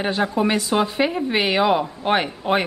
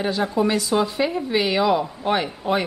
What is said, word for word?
Já começou a ferver, ó. Olha, olha